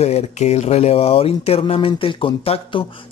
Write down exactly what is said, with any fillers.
que el relevador internamente el contacto